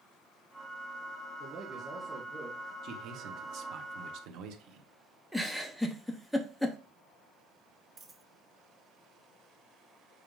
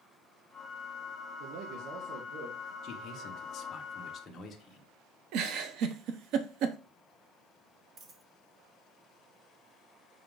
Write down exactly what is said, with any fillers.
The lake is also a brook. She hastened to the spot from which the noise came.